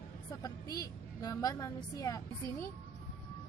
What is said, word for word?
seperti gambar manusia. Di sini